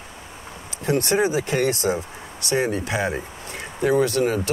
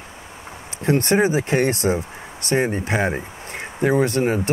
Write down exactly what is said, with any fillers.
Consider the case of Sandi Patty. There was an adult